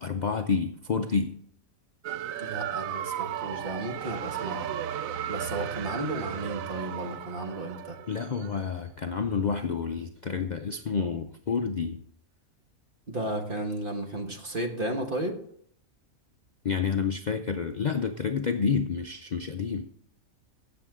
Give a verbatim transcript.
أربعة دي فور دي. لا انا ما سمعتوش ده، ممكن ابقى اسمعه. بس هو كان عامله مع مين طيب، ولا كان عامله امتى؟ لا هو كان عامله لوحده، التراك ده اسمه فور دي. ده كان لما كان بشخصية داما طيب. يعني أنا مش فاكر، لا ده التراك ده جديد، مش مش قديم.